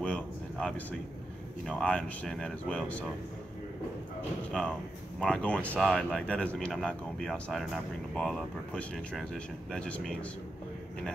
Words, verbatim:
well, and obviously, you know, I understand that as well. So um, when I go inside, like, that doesn't mean I'm not going to be outside or not bring the ball up or push it in transition. That just means